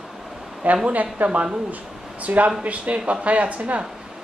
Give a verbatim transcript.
এমন একটা মানুষ, শ্রীরামকৃষ্ণের কথায় আছে না,